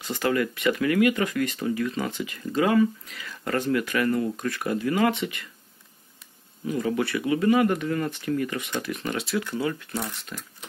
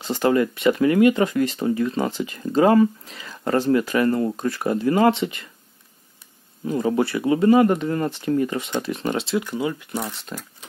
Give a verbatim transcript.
составляет пятьдесят миллиметров, весит он девятнадцать грамм, размер тройного крючка двенадцать, ну, рабочая глубина до двенадцати метров, соответственно, расцветка ноль пятнадцать.